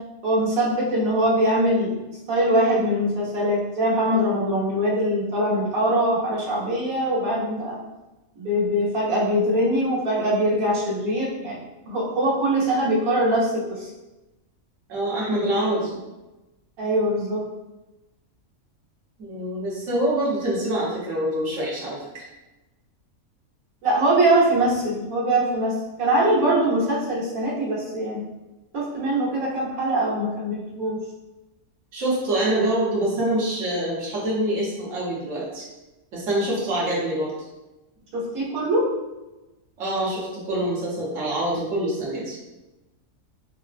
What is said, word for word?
هو مثبت ان هو بيعمل ستايل واحد من المسلسلات زي محمد رمضان، الواد اللي طالع من حارة حارة شعبية وبعدين بقى ب- ب- فجأة بيتغني وفجأة بيرجع شرير يعني. هو هو كل سنة بيكرر نفس القصة. اه، احمد العوضي. ايوه بالظبط. مم، بس هو برضه تمثيله على فكرة برضه مش وحش على فكرة. لا هو بيعرف يمثل، هو بيعرف يمثل. كان عامل برضو مسلسل السنة دي بس يعني شفت منه كده كام حلقة وما كملتهوش. شفته انا برضه، بس انا مش مش حاضرني اسمه قوي دلوقتي. بس انا شفته عجبني برضه. شفتيه كله؟ اه، شفت كل المسلسل بتاع العوضي كله السنة دي.